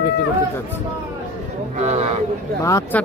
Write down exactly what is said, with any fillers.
বিক্রি করতে চাচ্ছি। বাচ্চা